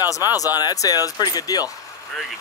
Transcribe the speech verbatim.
thousand miles on it, I'd say that was a pretty good deal. Very good.